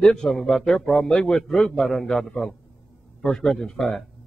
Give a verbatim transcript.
did something about their problem. They withdrew from that ungodly fellow. First Corinthians five.